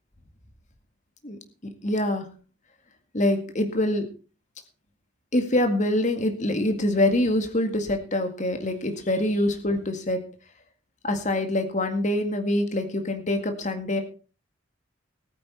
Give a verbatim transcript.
Y- yeah, like it will, if we are building it, like it is very useful to set a- okay, like it's very useful to set aside like one day in the week, like you can take up Sunday